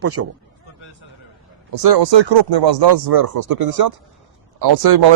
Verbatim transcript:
По чому? сто п'ятдесят гривень. Оце, оцей крупний у вас, да, зверху, сто п'ятдесят? А оцей маленький?